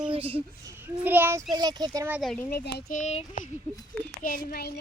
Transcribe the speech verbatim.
શ્રેયાંશ પેલા ખેતરમાં દોડીને જાય છે.